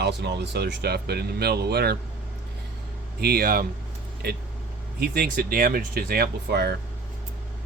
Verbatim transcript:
and all this other stuff, but in the middle of the winter, he um, it he thinks it damaged his amplifier,